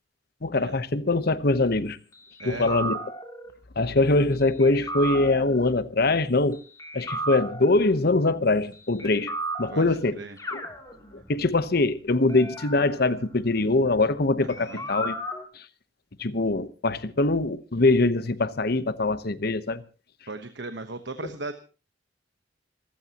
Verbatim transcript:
Pô, cara, faz tempo que eu não saio com meus amigos. Por É, falar nisso. Acho que a última vez que eu saí com eles foi há um ano atrás, não. Acho que foi há dois anos atrás, ou três. Uma coisa pode assim. crer. Porque, tipo assim, eu mudei de cidade, sabe? Fui pro interior, agora que eu voltei pra capital e, e, tipo, faz tempo que eu não vejo eles assim pra sair, pra tomar uma cerveja, sabe? Pode crer, mas voltou pra cidade.